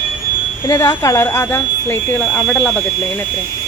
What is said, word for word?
പിന്നെ അതാ കളർ അതാ സ്ലേറ്റ് കളർ അവിടെ ഉള്ള ബക്കറ്റില്ല അതിന് എത്ര?